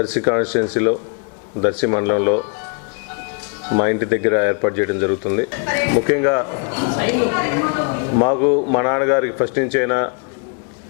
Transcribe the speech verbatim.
దర్శి కాన్స్టిట్యున్సీలో దర్శి మండలంలో మా ఇంటి దగ్గర ఏర్పాటు చేయడం జరుగుతుంది. ముఖ్యంగా మాకు మా నాన్నగారికి ఫస్ట్ నుంచి అయినా